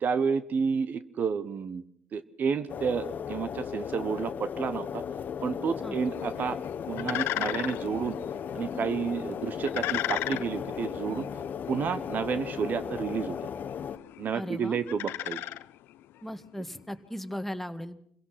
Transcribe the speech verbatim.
त्यावेळी ती एक अं, ते एंड त्या तेव्हाच्या सेन्सर बोर्डला पटला नव्हता. पण तोच हां. एंड आता पुन्हा नव्याने जोडून आणि काही दृश्य त्यातली कापली गेली होती, ते जोडून पुन्हा नव्याने शोले आता रिलीज होतो. नव्या अरे वाह! पिढीलाही तो बघता येईल. मस्तच. नक्कीच बघायला आवडेल.